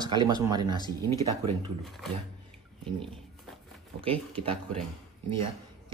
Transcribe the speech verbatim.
sekali Mas memarinasi. Ini kita goreng dulu ya. Ini. Oke, kita goreng. Ini ya.